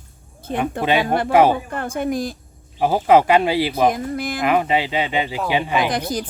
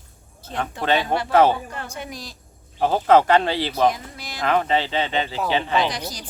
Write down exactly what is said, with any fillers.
เขียนตัวกันว่าบ่หกเก้าใช่นี้เอาหกเก้ากันไว้อีกบ่เอาได้ได้ได้จะเขียนให้ก็ขีด